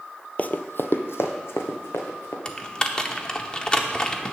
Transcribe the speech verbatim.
(no speech)